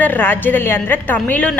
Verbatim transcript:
ರಾಜ್ಯದಲ್ಲಿ ಅಂದರೆ ತಮಿಳುನಾಡು